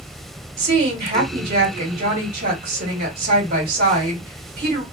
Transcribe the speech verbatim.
Seeing Happy Jack and Johnny Chuck sitting up side by side, Peter